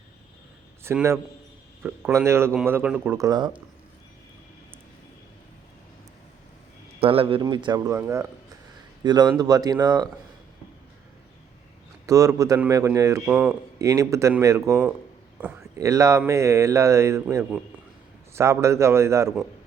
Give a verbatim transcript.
சின்ன குழந்தைகளுக்கு முதற்கொண்டு கொடுக்கலாம். நல்லா விரும்பி சாப்பிடுவாங்க. இதில் வந்து பார்த்திங்கன்னா துவர்ப்பு தன்மை கொஞ்சம் இருக்கும், இனிப்பு தன்மை இருக்கும், எல்லாமே எல்லா இதுக்குமே இருக்கும். சாப்பிட்றதுக்கு அவ்வளோ இதாக இருக்கும்.